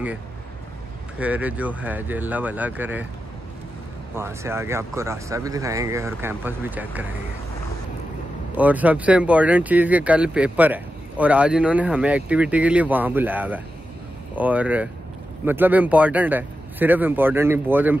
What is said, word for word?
फिर जो है जो अल्लाह भला करे वहाँ से आगे आपको रास्ता भी दिखाएंगे और कैंपस भी चेक कराएंगे। और सबसे इम्पोर्टेंट चीज़ कि कल पेपर है और आज इन्होंने हमें एक्टिविटी के लिए वहाँ बुलाया हुआ है और मतलब इम्पोर्टेंट है, सिर्फ इम्पोर्टेंट नहीं, बहुत